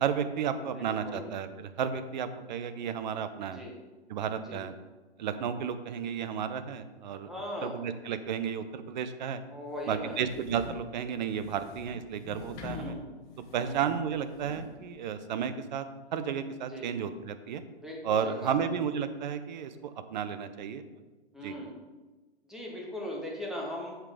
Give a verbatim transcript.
हर व्यक्ति आपको अपनाना चाहता है फिर, हर व्यक्ति आपको कहेगा कि ये हमारा अपना है, ये भारत का है। लखनऊ के लोग कहेंगे ये हमारा है और उत्तर हाँ, प्रदेश के लोग कहेंगे ये उत्तर प्रदेश का है, वही बाकी बात देश है। के ज़्यादातर लोग कहेंगे नहीं ये भारतीय हैं इसलिए गर्व होता है हमें। तो पहचान मुझे लगता है कि अ, समय के साथ, हर जगह के साथ जी, चेंज होती रहती है बिल्कुल और सही बात है। हमें भी मुझे लगता है कि इसको अपना लेना चाहिए। जी। हुँ। जी, बिल्कुल देखिए ना हम